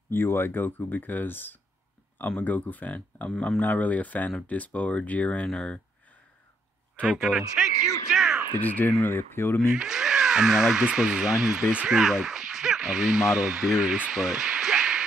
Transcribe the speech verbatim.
U I Goku because I'm a Goku fan. I'm I'm not really a fan of Dispo or Jiren or Toppo. I'm gonna take you down. They just didn't really appeal to me. I mean, I like Dispo's design. He was basically like a remodel of Beerus, but